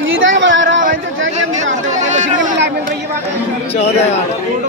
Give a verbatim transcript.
चौदह